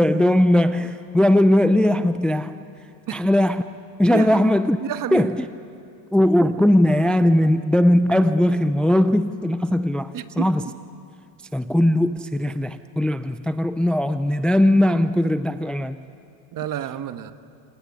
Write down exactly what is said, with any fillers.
هدومنا ويعمل له ليه يا احمد كده يا احمد؟ احنا ليه يا احمد؟ مش عارف يا احمد. يا حبيبي و- وكنا يعني من ده من افوخ المواقف اللي حصلت للواحد بصراحه. بس بس كان كله صريخ ضحك، كل ما بنفتكره نقعد ندمع من كتر الضحك بامانه. لا لا يا عم، انا